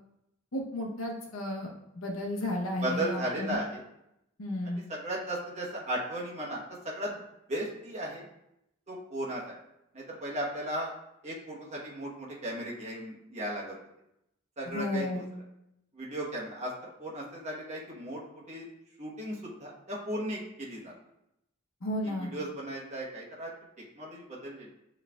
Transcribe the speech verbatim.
खूप मोठाच अ, बदल झाला आहे बदल झालेला यामध्ये. आहे. हं. आणि सगळ्यात जास्त जसं आठवणी म्हणा, तर सगळ्यात बेस्ट ती आहे, तो फोनच आहे. नाहीतर पहिले आपल्याला एक फोटोसाठी मोठमोठे कॅमेरे घेऊन यायला लागत होते. सगळं काही हो. दुसरं. Video camera. आज तर फोन असे झालेले आहे, की मोठमोठी शूटिंग सुद्धा त्या फोनने केली जाते. हो की ना. व्हिडिओज बनवायचा आहे काही, तर आज टेक्नॉलॉजी बदललेली.